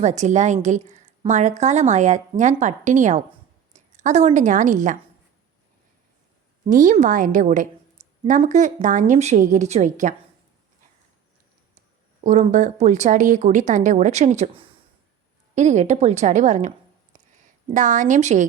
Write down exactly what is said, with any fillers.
വച്ചില്ല എങ്കിൽ മഴക്കാലമായാൽ ഞാൻ പട്ടിണിയാവും. അതുകൊണ്ട് ഞാനില്ല. നീയും വാ എൻ്റെ കൂടെ, നമുക്ക് ധാന്യം ശേഖരിച്ചു വയ്ക്കാം. ഉറുമ്പ് പുൽച്ചാടിയെ കൂടി തൻ്റെ കൂടെ ക്ഷണിച്ചു. ഇത് കേട്ട് പുൽച്ചാടി പറഞ്ഞു, ധാന്യം ശേഖ